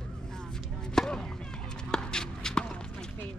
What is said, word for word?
Um, you know, it's my favorite.